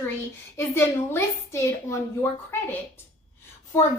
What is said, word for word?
history is then listed on your credit. For